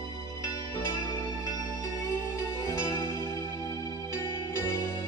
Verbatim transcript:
(no speech)